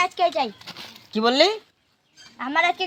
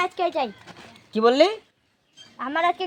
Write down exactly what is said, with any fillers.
আজকে চাই। কি বললি? আমার আজকে